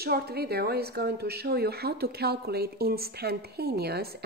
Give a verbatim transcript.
Short video is going to show you how to calculate instantaneous